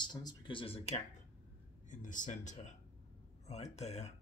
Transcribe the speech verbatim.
distance because there's a gap in the center right there.